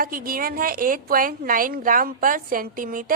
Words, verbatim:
की गिवन है eight point nine gram पर सेंटीमीटर।